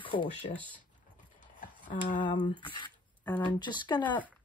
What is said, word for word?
cautious. Um, and I'm just gonna